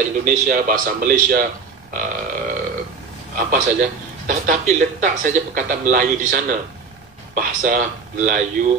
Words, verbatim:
Indonesia, bahasa Malaysia, uh, apa saja, tetapi letak saja perkataan Melayu di sana, bahasa Melayu